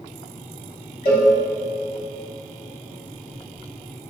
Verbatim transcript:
(no speech)